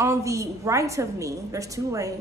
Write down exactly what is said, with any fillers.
On the right of me, there's two lanes.